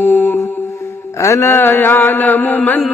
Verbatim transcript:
ألا يعلم من